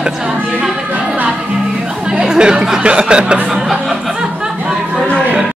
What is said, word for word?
You have a good laughing at you.